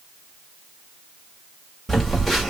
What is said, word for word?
(no speech)